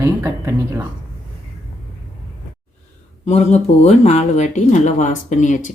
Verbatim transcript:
Cut பண்ணிக்கலாம். முருங்கைப்பூவை நாலு வாட்டி நல்லா வாஷ் பண்ணி வச்சு